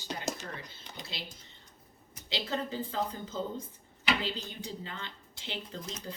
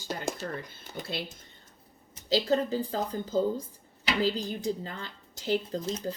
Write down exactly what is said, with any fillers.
that occurred, okay? It could have been self-imposed. Maybe you did not take the leap of